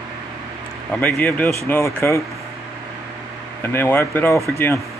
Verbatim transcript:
I may give this another coat and then wipe it off again.